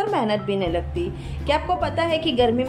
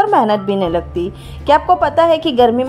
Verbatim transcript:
मेहनत भी नहीं लगती। क्या आपको पता है कि गर्मी